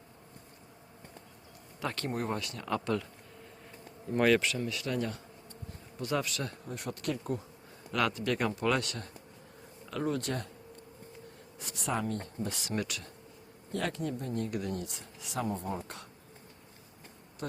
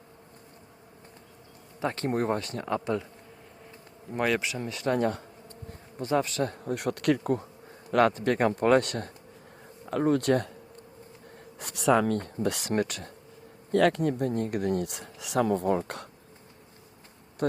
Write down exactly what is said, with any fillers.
Taki mój właśnie apel i moje przemyślenia, bo zawsze już od kilku lat biegam po lesie, a ludzie z psami bez smyczy, jak niby nigdy nic, samowolka.